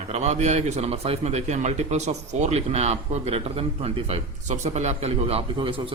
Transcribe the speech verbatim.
करवा दिया है। क्वेश्चन नंबर फाइव में देखिए मल्टीपल्स ऑफ फोर लिखना है आपको ग्रेटर देन ट्वेंटी फाइव। सबसे पहले आप क्या लिखोगे, आप लिखोगे सबसे